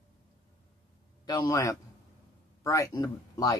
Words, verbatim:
Dome lamp. Brighten the light.